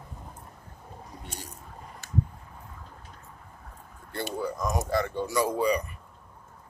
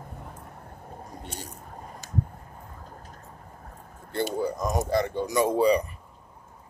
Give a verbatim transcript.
Get what? I don't gotta go nowhere.